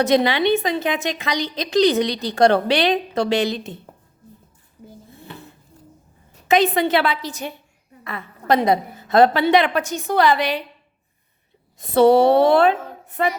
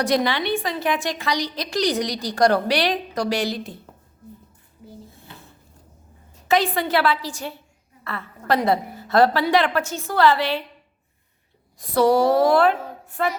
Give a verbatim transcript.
જે નાની સંખ્યા છે ખાલી એટલી જ લીટી કરો, બે તો બે લીટી. કઈ સંખ્યા બાકી છે? આ પંદર. હવે પંદર પછી શું આવે? સોળ, સત્તર.